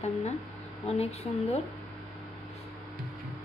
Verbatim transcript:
না, অনেক সুন্দর।